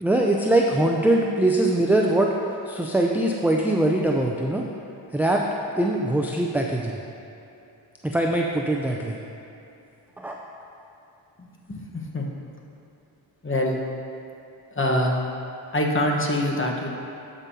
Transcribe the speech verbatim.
You know, it's like haunted places mirror what society is quietly worried about, you know, wrapped in ghostly packaging, if I might put it that way. Well, uh, I can't say that